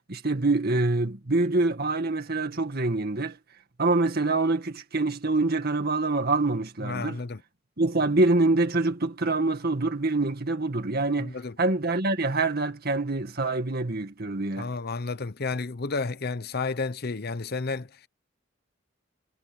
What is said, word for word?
İşte büyü- e, büyüdüğü aile mesela çok zengindir. Ama mesela ona küçükken işte oyuncak araba alama, Ha, almamışlardır. anladım. Mesela birinin de çocukluk travması odur, birininki de budur. Yani Anladım. hani derler ya her dert kendi sahibine büyüktür diye. Tamam, anladım. Yani bu da yani sahiden şey, yani senden